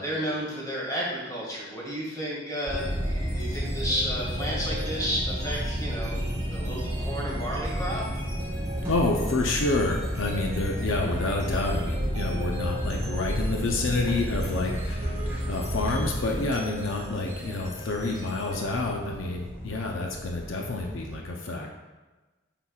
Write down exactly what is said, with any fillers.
They're known for their agriculture. What do you think? Uh, do you think this uh, plants like this affect, you know, the local corn and barley crop? Oh, for sure. I mean, they're, yeah, without a doubt. I mean, yeah, we're not like right in the vicinity of like uh, farms, but yeah, I mean, not like, you know, thirty miles out. I mean, yeah, that's going to definitely be like a fact.